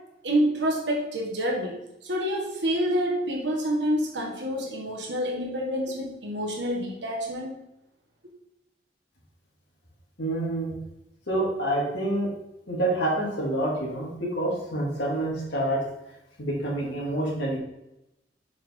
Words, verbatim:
introspective journey. So, do you feel that people sometimes confuse emotional independence with emotional detachment? So I think that happens a lot, you know, because when someone starts becoming emotionally